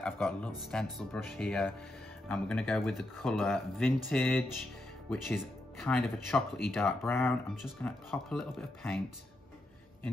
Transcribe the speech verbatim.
I've got a little stencil brush here, and we're going to go with the colour Vintage, which is kind of a chocolatey dark brown. I'm just going to pop a little bit of paint